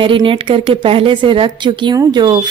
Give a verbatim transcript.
marinate करके पहले से रख चुकी हूँ जो